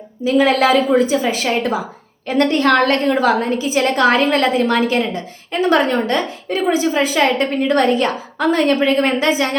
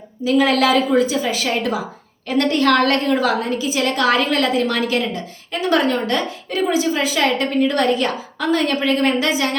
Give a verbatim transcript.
നിങ്ങളെല്ലാവരും കുളിച്ച് ഫ്രഷ് ആയിട്ട് വാ, എന്നിട്ട് ഈ ഹാളിലേക്ക് ഇങ്ങോട്ട് വന്നാൽ എനിക്ക് ചില കാര്യങ്ങളെല്ലാം തീരുമാനിക്കാനുണ്ട് എന്ന് പറഞ്ഞുകൊണ്ട് ഇവർ കുളിച്ച് ഫ്രഷ് ആയിട്ട് പിന്നീട് വരിക. വന്നു കഴിഞ്ഞപ്പോഴേക്കും എന്താ വെച്ചാൽ